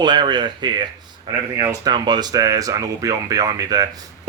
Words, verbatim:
area here, and everything else down by the stairs and all beyond behind me there,